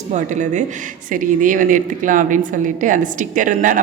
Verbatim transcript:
பாட்டில் அது. சரி இதே வந்து எடுத்துக்கலாம் அப்படின்னு சொல்லிட்டு அந்த ஸ்டிக்கர் இருந்தால்